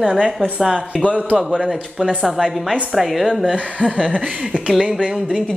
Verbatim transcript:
né, com essa, igual eu tô agora, né, tipo nessa vibe mais praiana, que lembra aí um drink